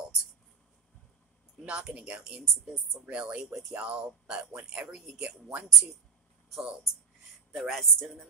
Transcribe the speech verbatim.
I'm not going to go into this really with y'all, but whenever you get one tooth pulled, the rest of them